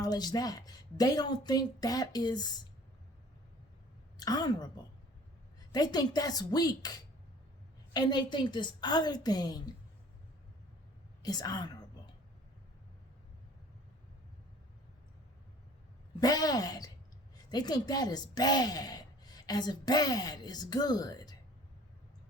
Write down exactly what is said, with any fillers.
acknowledge that. They don't think that is honorable. They think that's weak. And they think this other thing is honorable. Bad. They think that is bad, as if bad is good.